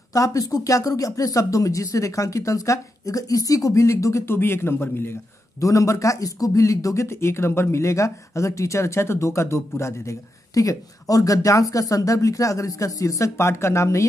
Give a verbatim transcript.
तो आप इसको क्या करोगे, अपने शब्दों में जिससे रेखांकित अंश का अगर इसी को भी लिख दोगे तो भी एक नंबर मिलेगा, दो नंबर का इसको भी लिख दोगे तो एक नंबर मिलेगा। अगर टीचर अच्छा है तो दो का दो पूरा दे देगा, ठीक है। और गद्यांश का संदर्भ लिखना, अगर इसका शीर्षक पाठ का नाम नहीं है